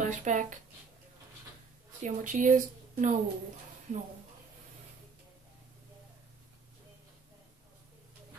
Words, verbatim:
Flashback. See how much he is? No, no.